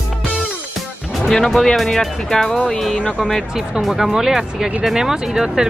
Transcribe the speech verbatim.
Yo no podía venir a Chicago y no comer chips con guacamole, así que aquí tenemos y dos cervezas.